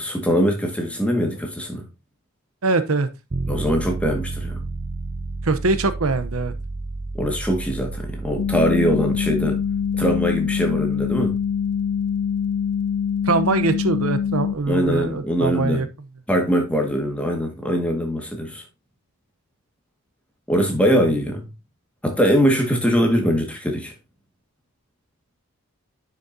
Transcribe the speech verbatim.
Sultanahmet köftecisinde mi yedi köftesini? Evet, evet. O zaman çok beğenmiştir ya. Köfteyi çok beğendi, evet. Orası çok iyi zaten ya. O tarihi olan şeyde tramvay gibi bir şey var önünde değil mi? Tramvay geçiyordu, evet. Tram Aynen aynen. önünde, Onun tramvaya önünde. yakın. Park Mark vardı önünde. Aynen. Aynı yerden bahsediyoruz. Orası bayağı iyi ya. Hatta en meşhur köfteci olabilir bence Türkiye'deki.